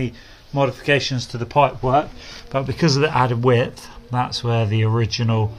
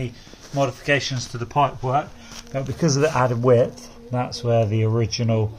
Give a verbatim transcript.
modifications to the pipe work, but because of the added width, that's where the original